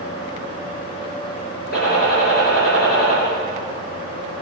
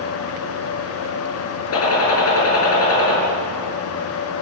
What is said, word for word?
(no speech)